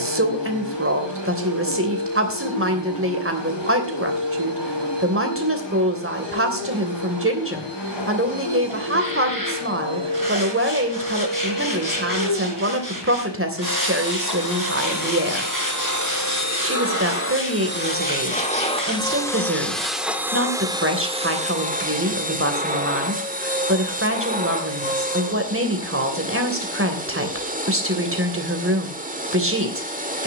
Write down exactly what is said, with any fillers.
so enthralled that he received absent-mindedly and without gratitude the mountainous bullseye passed to him from Ginger, and only gave a half-hearted smile when a well-aimed pellet from Henry's hand sent one of the prophetess's cherries swinging high in the air. She was about thirty-eight years of age, and still preserved, not the fresh, high-coloured beauty of the Basiliane, but a fragile loveliness of what may be called an aristocratic type, was to return to her room. Brigitte,